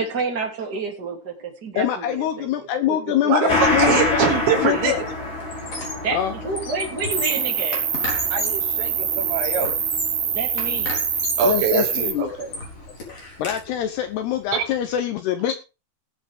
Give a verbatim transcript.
Clean out your ears, Luca, because he doesn't. Hey, Luca, hey, Luca, remember that? Different niggas. That's uh, where, where you hear nigga at? I hear shaking somebody else. That's me. Okay, that's me. Okay. But I can't say, but Luca, I can't say he was a big.